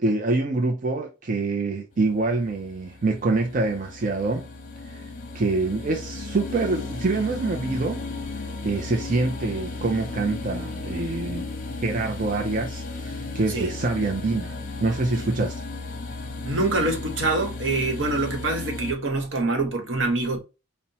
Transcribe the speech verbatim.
eh, hay un grupo que igual me, me conecta demasiado, que es súper, si bien no es movido, eh, se siente cómo canta eh, Gerardo Arias, que es sí. de Savia Andina. No sé si escuchaste. Nunca lo he escuchado. Eh, bueno, lo que pasa es de que yo conozco a Maru porque un amigo